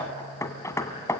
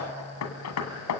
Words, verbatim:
(no speech)